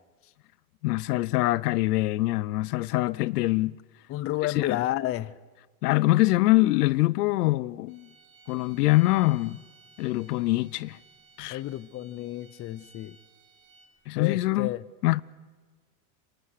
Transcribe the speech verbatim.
Una salsa caribeña, una salsa del, del- Un ¿cómo que se Rubén llama? Blades. Claro, ¿cómo es que se llama el, el grupo colombiano? El grupo Nietzsche. El grupo Nietzsche, sí. Esos sí son Este, unas